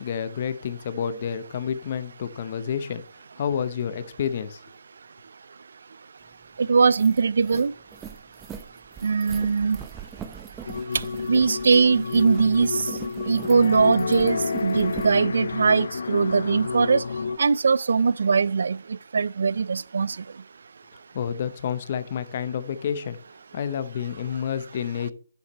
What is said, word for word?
g- great things about their commitment to conversation. How was your experience? It was incredible. Mm, we stayed in these eco lodges, did guided hikes through the rainforest, and saw so much wildlife. It felt very responsible. Oh, that sounds like my kind of vacation. I love being immersed in nature